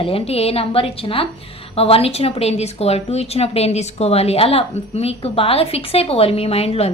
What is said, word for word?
అంటే ఏ నెంబర్ ఇచ్చినా వన్ ఇచ్చినప్పుడు ఏం తీసుకోవాలి, టూ ఇచ్చినప్పుడు ఏం తీసుకోవాలి, అలా మీకు బాగా ఫిక్స్ అయిపోవాలి మీ మైండ్లో.